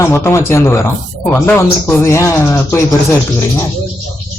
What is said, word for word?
மொத்தமாக சேர்ந்து வரோம். வந்தால் வந்துட்டு போகுது, ஏன் போய் பெருசாக எடுத்துக்கிறீங்க?